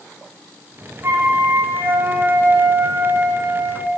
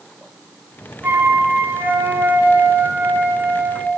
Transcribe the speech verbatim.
(no speech)